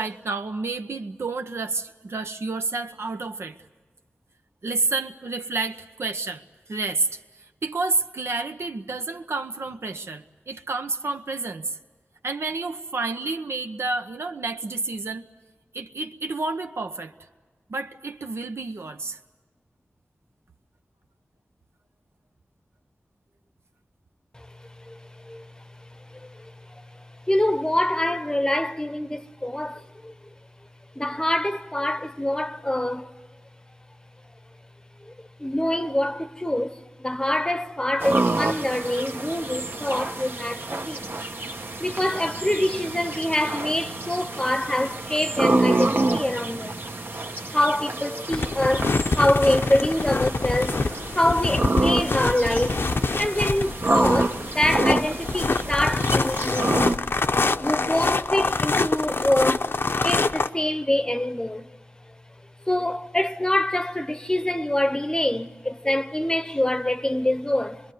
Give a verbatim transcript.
right now, maybe don't rush, rush yourself out of it. Listen, reflect, question, rest. Because clarity doesn't come from pressure, it comes from presence. And when you finally make the you know next decision, it, it, it won't be perfect, but it will be yours. You know what I realized during this pause? The hardest part is not uh, knowing what to choose. The hardest part is unlearning who you thought you had to be. Because every decision we have made so far has shaped an identity around us. How people see us, how we introduce ourselves, how we explain our lives. And when you pause, that identity starts to lose. You don't fit into uh, it the same way anymore. So it's not just a decision you are delaying, it's an image you are letting dissolve.